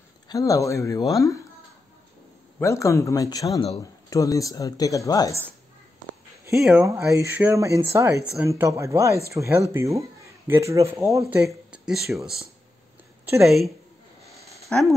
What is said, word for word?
Hello everyone, welcome to my channel Tolin's uh, Tech Advice. Here I share my insights and top advice to help you get rid of all tech issues. Today I'm